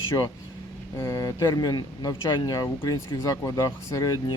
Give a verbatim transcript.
що термін навчання в українських закладах середніх